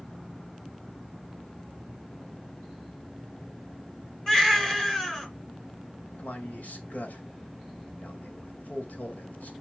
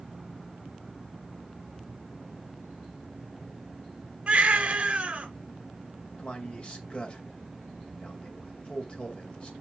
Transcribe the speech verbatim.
Come on, you scud. Down there, full tilt.